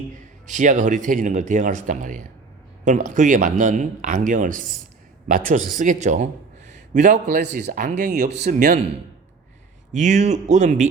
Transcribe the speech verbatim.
시야가 흐릿해지는 걸 대응할 수 있단 말이에요. 그럼 거기에 맞는 안경을 쓰, 맞춰서 쓰겠죠. Without glasses, 안경이 없으면 you wouldn't be